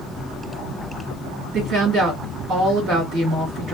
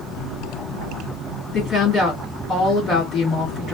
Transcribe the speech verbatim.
They found out all about the Amalfi